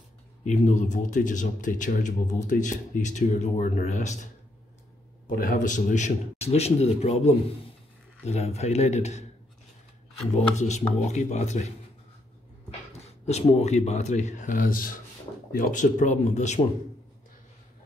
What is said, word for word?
even though the voltage is up to chargeable voltage, these two are lower than the rest. But I have a solution. The solution to the problem that I've highlighted involves this Milwaukee battery. This Milwaukee battery has the opposite problem of this one.